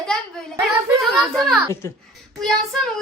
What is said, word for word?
Neden böyle? Neden böyle? Bu yansana.